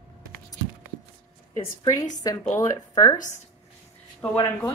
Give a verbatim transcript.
is pretty simple at first, but what I'm going